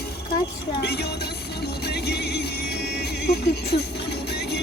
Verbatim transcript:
Kaç ya? Bu küçük.